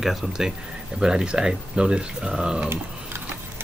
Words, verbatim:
got something, but I just I noticed um